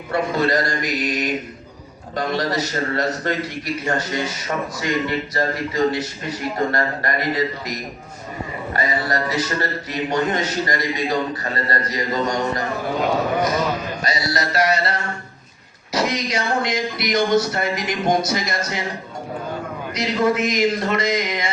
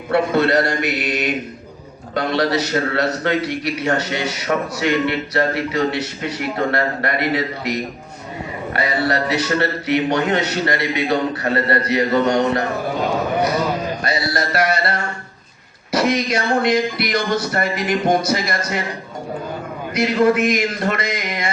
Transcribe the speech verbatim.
রব্বুল আলামিন বাংলাদেশের রাজনৈতিক ইতিহাসে সবচেয়ে নির্যাতিত নিষ্পেষিত নারী নেত্রী আয় আল্লাহ দেশনেত্রী মহিষী নারী বেগম খালেদা জিয়া গো মাওলা, আয় আল্লাহ তাআলা ঠিক এমন একটি অবস্থায় তিনি পৌঁছে গেছেন দীর্ঘদিন ধরে